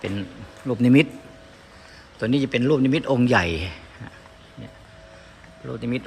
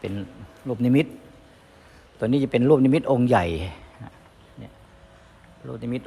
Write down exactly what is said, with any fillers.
เป็นรูปนิมิตตัวนี้จะเป็นรูปนิมิตองค์ใหญ่เนี่ยรูปนิมิต